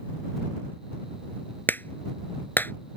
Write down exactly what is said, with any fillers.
(no speech)